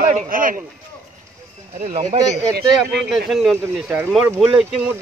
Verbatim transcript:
अरे लंबा एते अपन टेंशन नियंत्रण सर मोर भूल है कि